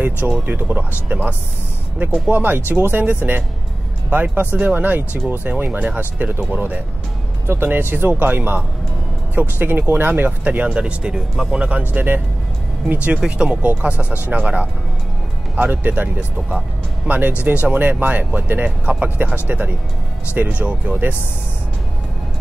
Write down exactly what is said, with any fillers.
町というところを走ってます。でここはまあいち号線ですね。バイパスではないいち号線を今ね走ってるところで、ちょっとね静岡は今局地的にこうね雨が降ったり止んだりしている、まあ、こんな感じでね道行く人もこう傘差しながら歩ってたりですとか、まあね自転車もね前こうやってねカッパ着て走ってたりしている状況です。